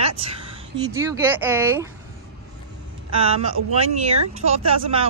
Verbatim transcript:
You do get a um, one year, twelve thousand mile